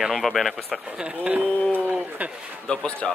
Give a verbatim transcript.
Non va bene questa cosa. Oh. Dopo ciao.